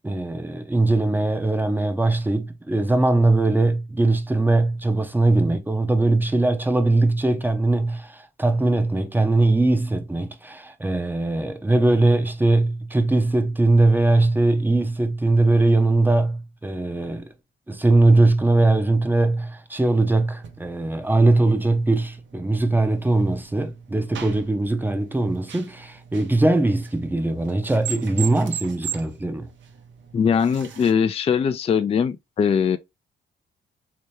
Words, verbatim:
e, incelemeye, öğrenmeye başlayıp e, zamanla böyle geliştirme çabasına girmek, orada böyle bir şeyler çalabildikçe kendini tatmin etmek, kendini iyi hissetmek e, ve böyle işte kötü hissettiğinde veya işte iyi hissettiğinde böyle yanında e, senin o coşkuna veya üzüntüne şey olacak, e, alet olacak bir müzik aleti olması, destek olacak bir müzik aleti olması e, güzel bir his gibi geliyor bana. Hiç a- ilgin var mı senin müzik aletlerine? Yani e, şöyle söyleyeyim. e,